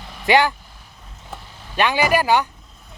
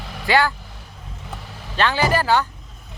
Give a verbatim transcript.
เสียยางเรเดียนเหรอ